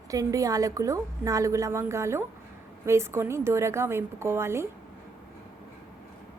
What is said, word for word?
రెండు యాలకులు, నాలుగు లవంగాలు వేసుకొని దూరగా వేంపుకోవాలి.